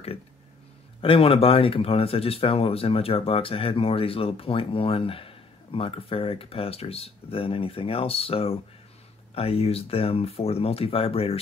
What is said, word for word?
I didn't want to buy any components. I just found what was in my jar box. I had more of these little point one microfarad capacitors than anything else, so I used them for the multi-vibrator